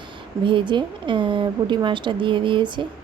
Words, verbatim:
ভেজে পুঁটি মাছটা দিয়ে দিয়েছি।